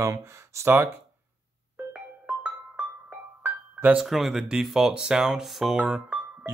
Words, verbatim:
Um, stock. That's currently the default sound for